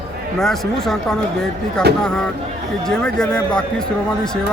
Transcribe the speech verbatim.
ਮੈਂ ਸਮੂਹ ਸੰਗਤਾਂ ਨੂੰ ਬੇਨਤੀ ਕਰਦਾ ਹਾਂ ਕਿ ਜਿਵੇਂ ਜਿਵੇਂ ਬਾਕੀ ਸਰੋਵਰਾਂ ਦੀ ਸੇਵਾ